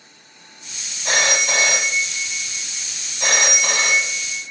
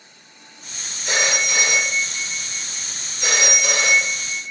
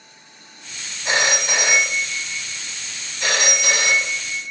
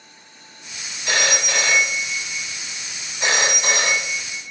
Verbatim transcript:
(no speech)